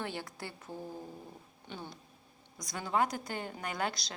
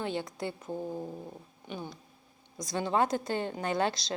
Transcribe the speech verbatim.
як типу, ну, звинуватити найлегше